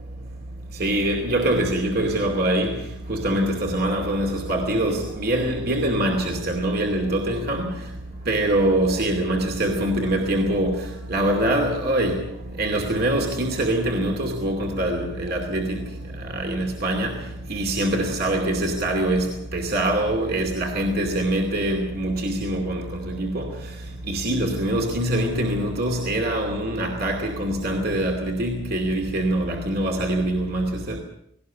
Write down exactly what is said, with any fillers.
Sí, yo creo que sí, yo creo que sí va por ahí. Justamente esta semana fueron esos partidos. Vi el, vi el del Manchester, no vi el del Tottenham, pero sí, el del Manchester fue un primer tiempo, la verdad, ay, en los primeros quince veinte minutos jugó contra el, el Athletic ahí en España, y siempre se sabe que ese estadio es pesado, es, la gente se mete muchísimo con, con su equipo. Y sí, los primeros quince veinte minutos era un ataque constante del Athletic que yo dije, no, de aquí no va a salir vivo Manchester.